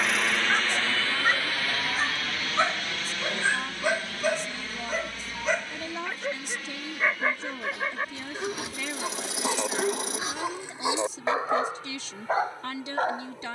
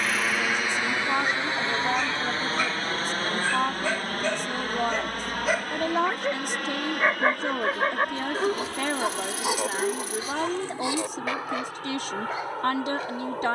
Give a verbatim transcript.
But a large and stable majority appears to be favourable to Islam, reviving the old civil constitution under a new